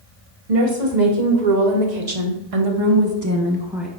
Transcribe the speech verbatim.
Nurse was making gruel in the kitchen, and the room was dim and quiet.